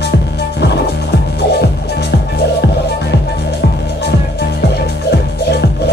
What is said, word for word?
(no speech)